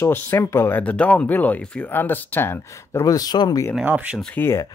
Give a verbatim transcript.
so simple at the down below. If you understand, there will be so many options here.